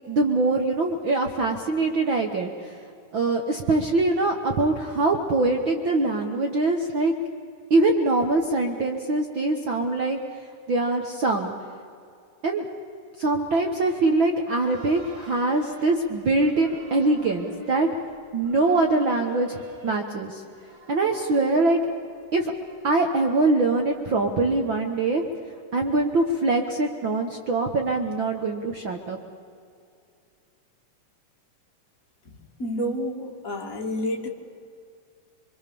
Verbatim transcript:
the more, you know uh, fascinated I get, uh, especially, you know about how poetic the language is. Like, even normal sentences, they sound like they are sung. And sometimes I feel like Arabic has this built-in elegance that no other language matches. And I swear, like, if I ever learn it properly one day, I'm going to flex it non-stop and I'm not going to shut up. No, uh, lit